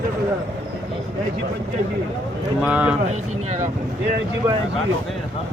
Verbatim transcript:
એમાં